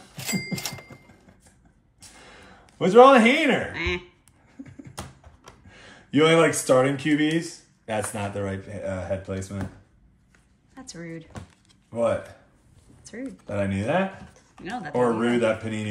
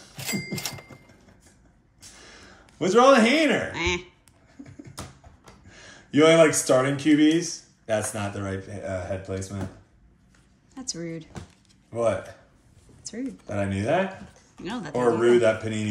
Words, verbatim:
What's wrong with Hainer? Eh. You only like starting Q Bs? That's not the right uh, head placement. That's rude. What? It's rude. That I knew that? No, that's Or rude that Panini